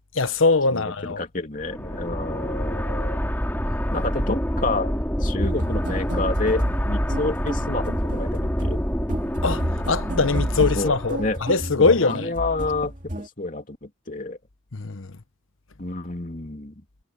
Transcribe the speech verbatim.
いや、そうなのよ。中国にかけるね。うん。なんかで、どっか中国のメーカーで三つ折りスマホって考えたっけ。あ、あったね、三つ折りスマホ。ね、あれすごいよね。あれは結構すごいなと思って。うん。うん。